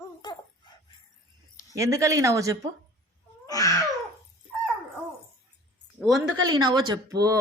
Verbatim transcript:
ఎందుకు కలిగినావో చెప్పు ఎందుకు కలిగినావో చెప్పు